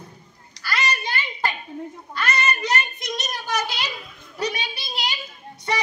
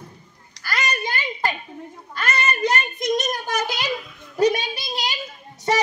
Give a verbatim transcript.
I have learned I have learned singing about him, remembering him.